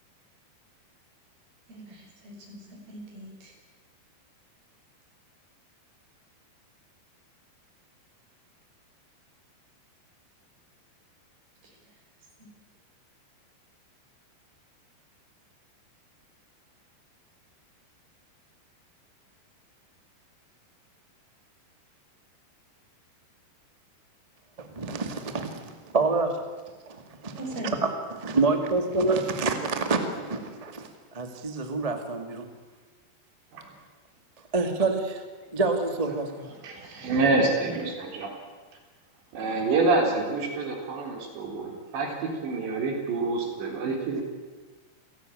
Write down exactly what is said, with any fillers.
الأحزاب سبعة مایک باز کنم از چیز روم رفتم بیرون. احتمال جواب صحبت کنم. مرسی دوستان جان. یه لحظه گوش بده خانم استوبول. فکتی که میاری درسته ولی که